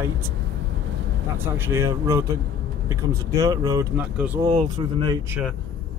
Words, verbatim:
That's actually a road that becomes a dirt road, and that goes all through the nature